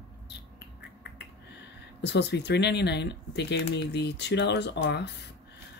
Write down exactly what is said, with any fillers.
It was supposed to be three ninety-nine. They gave me the two dollars off.